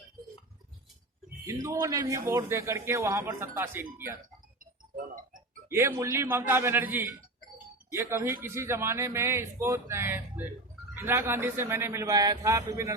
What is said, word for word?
हिंदुओं ने भी वोट दे करके वहां पर सत्तासीन किया था। ये मुल्ली ममता बनर्जी, ये कभी किसी जमाने में इसको इंदिरा गांधी से मैंने मिलवाया था,